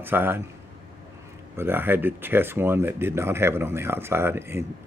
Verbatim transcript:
outside, but I had to test one that did not have it on the outside, and